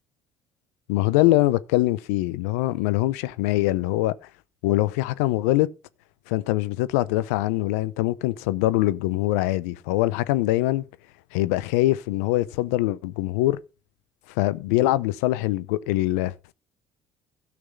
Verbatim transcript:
ما هو ده اللي انا بتكلم فيه، اللي هو ما لهمش حماية، اللي هو ولو في حكم غلط فانت مش بتطلع تدافع عنه، لا انت ممكن تصدره للجمهور عادي. فهو الحكم دايما هيبقى خايف ان هو يتصدر للجمهور، فبيلعب لصالح الج... ال...